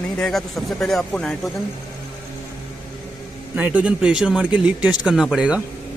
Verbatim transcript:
नहीं रहेगा तो सबसे पहले आपको नाइट्रोजन नाइट्रोजन प्रेशर मार के लीक टेस्ट करना पड़ेगा।